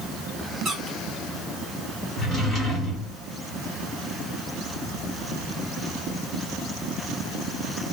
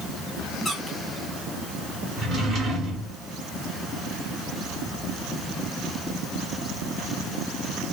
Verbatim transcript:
(no speech)